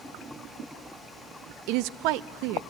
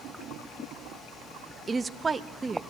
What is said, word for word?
It is quite clear